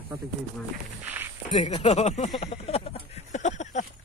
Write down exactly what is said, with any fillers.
Pati